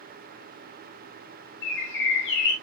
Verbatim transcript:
(no speech)